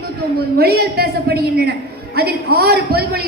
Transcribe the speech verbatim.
ஒன்பது மொழிகள் பேசப்படுகின்றன. அதில் ஆறு பொதுமொழி